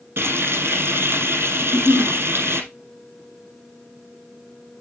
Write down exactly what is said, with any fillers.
(no speech)